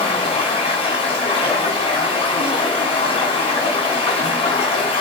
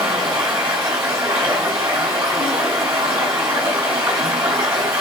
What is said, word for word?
(no speech)